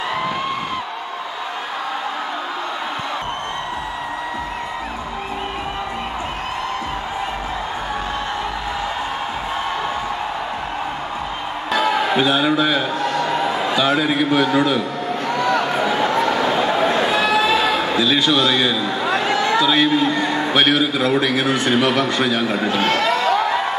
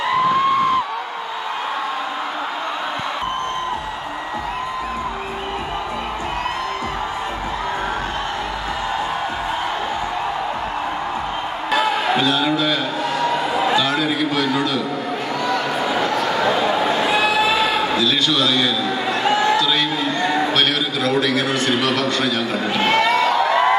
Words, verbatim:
ഞാനിവിടെ താഴെ ഇരിക്കുമ്പോൾ എന്നോട് ദിലീഷ് പറയുകയായിരുന്നു, ഇത്രയും വലിയൊരു ക്രൗഡ് ഇങ്ങനൊരു സിനിമാ ഫംഗ്ഷൻ ഞാൻ കണ്ടിട്ടില്ല.